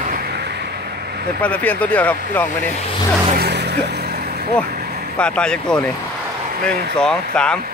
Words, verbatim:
เห็นปลาตะเพียนตัวเดียวครับพี่น้องวันนี้โอ้ปลาตายจากตัวนี่หนึ่งสองสาม